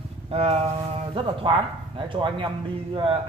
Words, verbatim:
uh, rất là thoáng. Đấy, cho anh em đi uh,